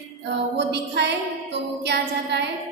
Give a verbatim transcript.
वो दिखाए तो वो क्या आ जाता है,